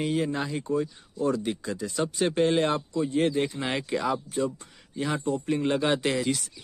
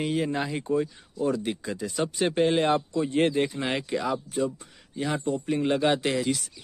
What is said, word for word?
है, ना ही कोई और दिक्कत है। सबसे पहले आपको ये देखना है कि आप जब यहाँ टॉपलिंग लगाते हैं, जिस